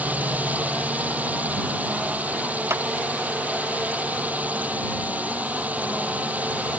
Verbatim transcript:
(no speech)